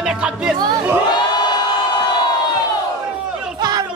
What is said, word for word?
minha cabeça!